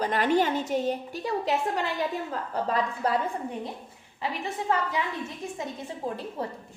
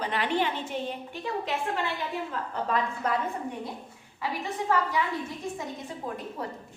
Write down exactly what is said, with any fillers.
बनानी आनी चाहिए, ठीक है। वो कैसे बनाई जाती है हम बाद बाद में समझेंगे। अभी तो सिर्फ आप जान लीजिए किस तरीके से कोडिंग होती थी।